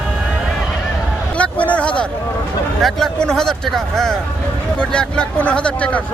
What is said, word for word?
এক লাখ পনেরো হাজার এক লাখ পনেরো হাজার টাকা হ্যাঁ এক লাখ পনেরো হাজার টাকা